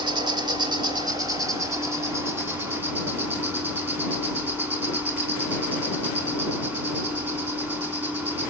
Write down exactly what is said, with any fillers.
(no speech)